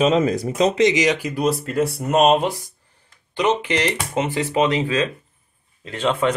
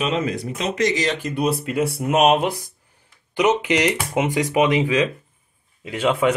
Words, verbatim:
funciona mesmo. Então eu peguei aqui duas pilhas novas, troquei, como vocês podem ver, ele já faz